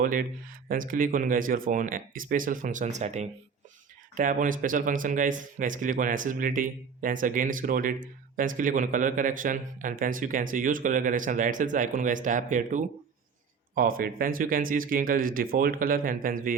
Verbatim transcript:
it. Once click on guys your phone special function setting. Tap on special function guys. Guys click on accessibility. Once again scroll it. Once click on color correction, and once you can see use color correction right side icon guys, tap here to off it. Once you can see skin color is default color, and once we